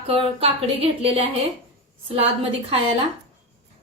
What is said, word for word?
काकडी घेतलेली आहे सलाद मध्ये खायला.